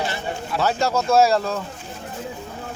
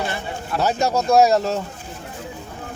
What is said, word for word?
ভাজটা কত হয়ে গেল?